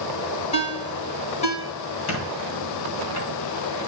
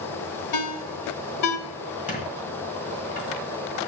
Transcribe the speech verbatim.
(no speech)